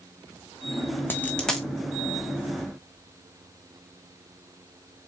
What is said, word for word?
(no speech)